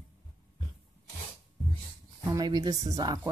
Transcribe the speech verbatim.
Or maybe this is aqua.